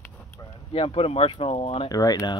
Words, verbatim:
Yeah, I'm putting marshmallow on it. Right now.